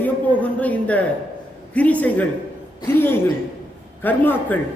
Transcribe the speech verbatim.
செய்யப்போகின்ற இந்த கிரிசைகள், கிரியைகள், கர்மாக்கள்